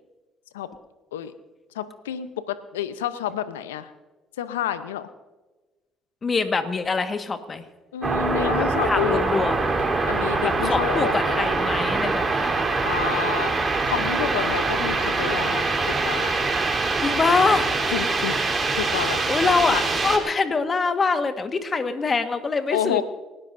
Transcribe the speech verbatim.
ช็อป อุ๊ย ช็อปปิงปกติ ชอบช็อปแบบไหนอะ เสื้อผ้า อย่างงี้เหรอ? มีแบบมีอะไรให้ช็อปไหม? อืม ก็ถามรวม ๆ มีแบบของถูกกว่าไทยไหม อะไรแบบเนี้ย ของถูกกว่าไทย จริงเปล่า? จริง ๆ ถูกกว่า อุ๊ย เราอะชอบ Pandora มากเลย แต่ว่าที่ไทยมันแพง เราก็เลยไมโก่ซื้อ หก